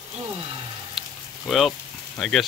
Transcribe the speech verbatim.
Well, I guess